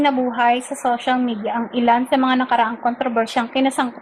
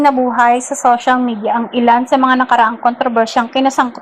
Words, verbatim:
Nabuhay sa social media ang ilan sa mga nakaraang kontrobersyang kinasangkot